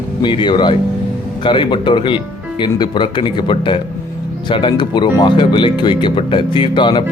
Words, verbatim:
மீறியவராய் கரைப்பட்டவர்கள் என்று புறக்கணிக்கப்பட்ட சடங்கு பூர்வமாக விலக்கி வைக்கப்பட்ட தீட்டான